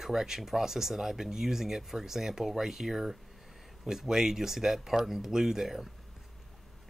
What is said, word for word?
correction process, and I've been using it. For example, right here with Wade, you'll see that part in blue there.